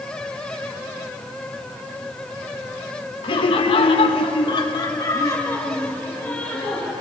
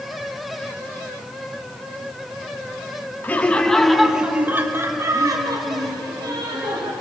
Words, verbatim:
(no speech)